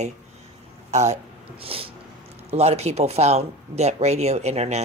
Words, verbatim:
Uh, a lot of people found that radio internet